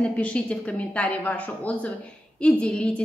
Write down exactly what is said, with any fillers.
Напишите в комментарии ваши отзывы и делитесь